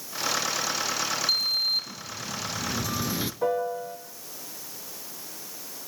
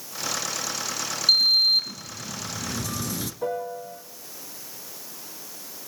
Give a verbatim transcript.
(no speech)